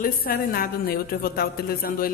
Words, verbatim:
Poliesserenado neutro, eu vou estar utilizando ele